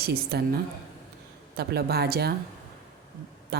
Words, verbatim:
शिजताना तर आपल्या भाज्या